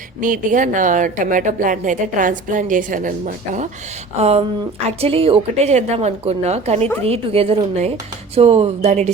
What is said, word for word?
నీట్గా నా టమాటో ప్లాంట్ని అయితే ట్రాన్స్ప్లాంట్ చేశాను అనమాట. యాక్చువల్లీ ఒకటే చేద్దాం అనుకున్నా, కానీ త్రీ టుగెదర్ ఉన్నాయి. సో దాని